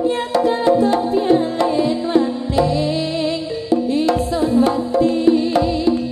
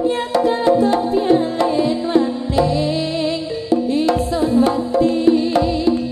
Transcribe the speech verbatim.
(no speech)